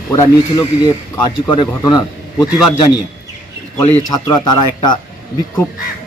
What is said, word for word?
ওরা নিয়েছিল কি যে কার্যকরের ঘটনার প্রতিবাদ জানিয়ে কলেজের ছাত্ররা তারা একটা বিক্ষোভ